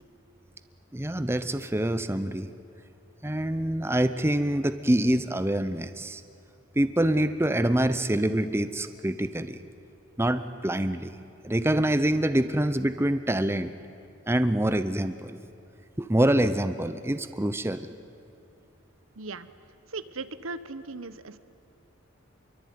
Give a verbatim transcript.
Yeah, that's a fair summary. And I think the key is awareness. People need to admire celebrities critically, not blindly. Recognizing the difference between talent and more example, moral example is crucial. Yeah. See, critical thinking is